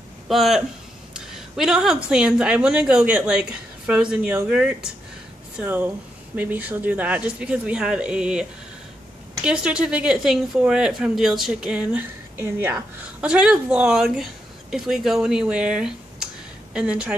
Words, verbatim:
But we don't have plans. I want to go get like frozen yogurt, so maybe she'll do that just because we have a gift certificate thing for it from Deal Chicken. And yeah, I'll try to vlog if we go anywhere and then try